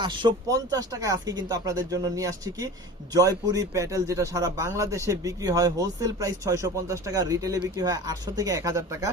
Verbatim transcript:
পাঁচশো পঞ্চাশ টাকা আজকে কিন্তু আপনাদের জন্য নিয়ে আসছি কি জয়পুরি প্যাটেল, যেটা সারা বাংলাদেশে বিক্রি হয় হোলসেল প্রাইস ছয়শো পঞ্চাশ টাকা, রিটেলে বিক্রি হয় আটশো থেকে এক হাজার টাকা।